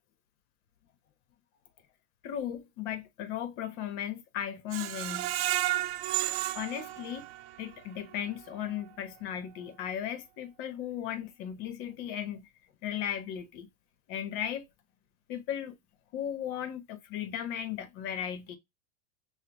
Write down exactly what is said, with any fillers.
True, but raw performance iPhone wins. Honestly, it depends on personality. iOS people who want simplicity and reliability. Android people who want freedom and variety.